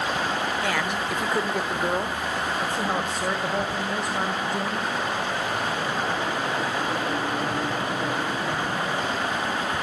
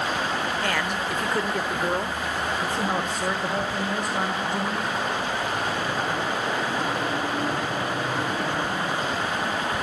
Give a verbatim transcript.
And if you couldn't get the girl, let's see how absurd the whole thing is, Ron continued.